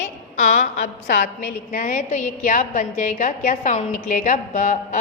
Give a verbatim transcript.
आ अब साथ में लिखना है, तो ये क्या बन जाएगा, क्या साउंड निकलेगा, ब